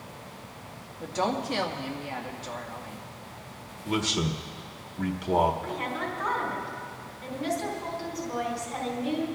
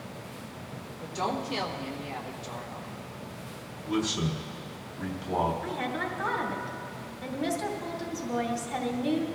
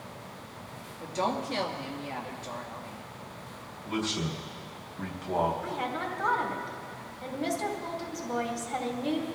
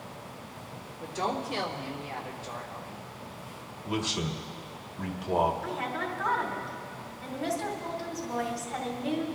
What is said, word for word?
But don't kill him, he added darkly. Listen, replot. I had not thought of it. And Mister Fulton's voice had a new